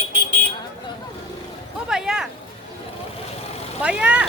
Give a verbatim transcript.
ओ भैया भैया